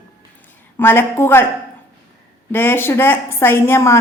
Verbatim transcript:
മലക്കുകൾ ഡേഷുടെ സൈന്യമാണ്.